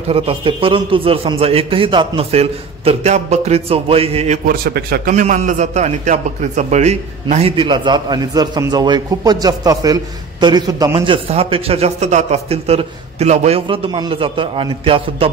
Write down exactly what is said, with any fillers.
ठरत असते, परंतु जर समजा एकही दात नसेल तर त्या बकरीचं वय हे एक वर्षापेक्षा कमी मानलं जातं आणि त्या बकरीचा बळी नाही दिला जात। आणि जर समजा वय खूपच जास्त असेल तरी सुद्धा म्हणजे सहा पेक्षा जास्त दात असतील तर तिला वयोवृद्ध मानलं जातं आणि त्या सुद्धा